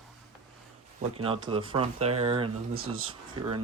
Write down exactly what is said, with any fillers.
looking out to the front there, and then this is if you were in